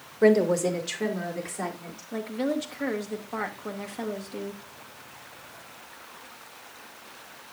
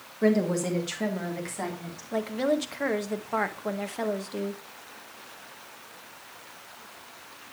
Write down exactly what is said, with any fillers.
Brenda was in a tremor of excitement. Like village curs that bark when their fellows do.